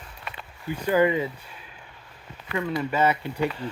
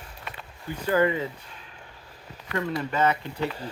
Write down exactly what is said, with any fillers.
we started trimming them back and taking